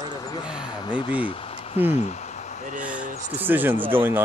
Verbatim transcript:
Yeah, maybe. Hmm. It is decisions going on.